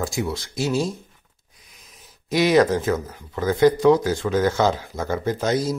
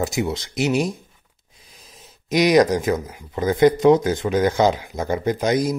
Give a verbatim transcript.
archivos I N I. Y atención, por defecto te suele dejar la carpeta I N I